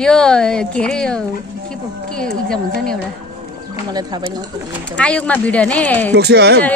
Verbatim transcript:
यो के अरे यो के के एक्जाम हुन्छ नि एउटा मलाई थाहा भएन आयोगमा भिडियो नै